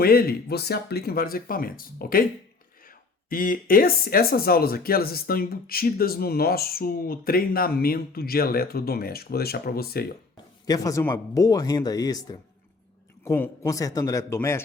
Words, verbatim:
ele você aplica em vários equipamentos, ok? E esse, essas aulas aqui, elas estão embutidas no nosso treinamento de eletrodoméstico. Vou deixar para você aí, ó. Quer fazer uma boa renda extra com consertando eletrodoméstico?